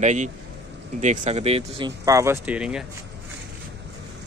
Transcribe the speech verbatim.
है जी, देख सकते हो तुसीं पावर स्टीयरिंग है।